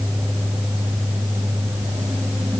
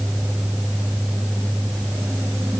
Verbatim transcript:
(no speech)